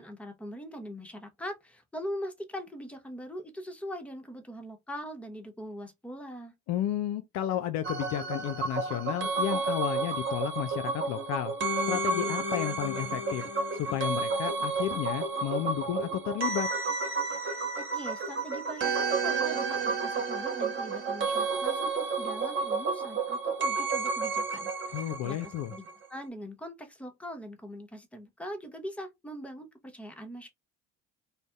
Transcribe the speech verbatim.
antara pemerintah dan masyarakat, lalu memastikan kebijakan baru itu sesuai dengan kebutuhan lokal dan didukung luas pula. Hmm, kalau ada kebijakan internasional yang awalnya ditolak masyarakat lokal, strategi apa yang paling efektif supaya mereka akhirnya mau mendukung atau terlibat? Oke, strategi paling efektif adalah dengan edukasi publik dan pelibatan masyarakat langsung tuh dalam perumusan atau uji coba kebijakan. Oh, boleh Adaptasi tuh. kebijakan dengan konteks lokal dan komunikasi terbuka juga bisa membangun kepercayaan masyarakat.